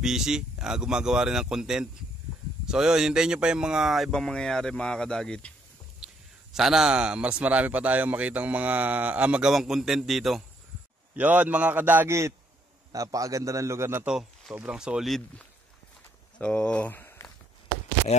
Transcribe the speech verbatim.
busy, uh, gumagawa rin ng content. So yun, hintayin nyo pa yung mga ibang mangyayari mga kadagit. Sana mas marami pa tayong makitang mga ah, magawang content dito. Yun mga kadagit, napakaganda ng lugar na to, sobrang solid. So